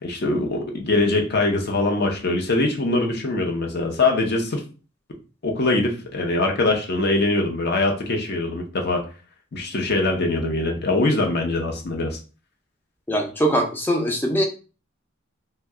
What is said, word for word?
İşte o gelecek kaygısı falan başlıyor. Lisede hiç bunları düşünmüyordum mesela. Sadece sırf okula gidip yani arkadaşlarımla eğleniyordum. Böyle hayatı keşfediyordum. İlk defa bir sürü şeyler deniyordum yine. Ya o yüzden bence de aslında biraz. Yani çok haklısın. İşte bir